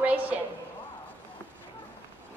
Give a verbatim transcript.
Operation.